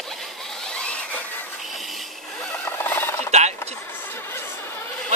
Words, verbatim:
这仔这。